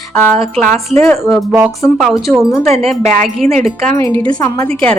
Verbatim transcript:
ക്ലാസ്സിൽ ബോക്സും പൗച്ചും ഒന്നും തന്നെ ബാഗിൽ നിന്ന് എടുക്കാൻ വേണ്ടിയിട്ട് സമ്മതിക്കാറില്ല.